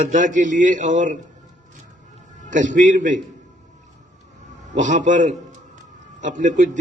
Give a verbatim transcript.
श्रद्धा के लिए और कश्मीर में वहां पर अपने कुछ